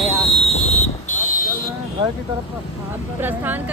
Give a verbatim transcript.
घर की तरफ प्रस्थान